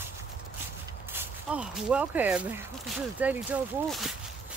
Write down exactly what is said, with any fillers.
Oh, welcome. Welcome to the daily dog walk.